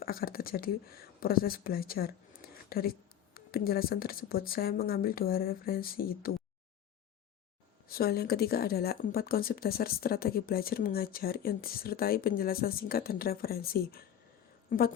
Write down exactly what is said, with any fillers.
agar terjadi proses belajar. Dari penjelasan tersebut, saya mengambil dua referensi itu. Soal yang ketiga adalah empat konsep dasar strategi belajar mengajar yang disertai penjelasan singkat dan referensi. Empat